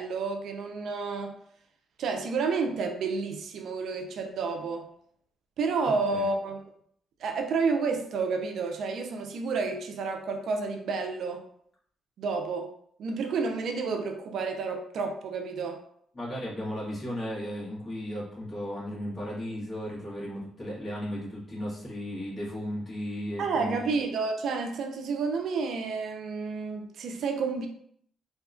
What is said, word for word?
bello, che non... Cioè, sicuramente è bellissimo quello che c'è dopo, Ok. però è, è proprio questo, capito? Cioè, io sono sicura che ci sarà qualcosa di bello dopo, per cui non me ne devo preoccupare tro- troppo, capito? Magari abbiamo la visione eh, in cui appunto andremo in paradiso, ritroveremo tutte le, le anime di tutti i nostri defunti e Eh, quindi capito? Cioè, nel senso, secondo me, mm, se sei convinto